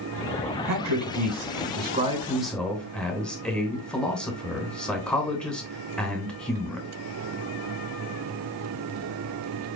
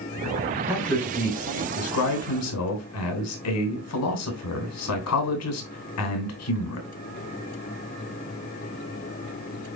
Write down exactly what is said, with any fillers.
Patrick, he described himself as a philosopher, psychologist, and humorist.